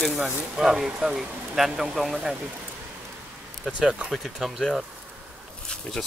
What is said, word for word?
ดึงหน่อยพี่เข้าอีกเข้าอีกดันตรงๆก็ได้พี่ That's how quick it comes out. It just